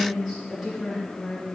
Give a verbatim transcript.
different